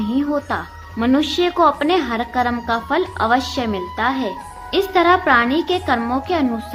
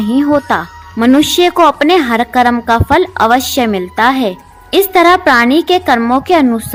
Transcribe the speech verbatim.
नहीं होता। मनुष्य को अपने हर कर्म का फल अवश्य मिलता है। इस तरह प्राणी के कर्मों के अनुसार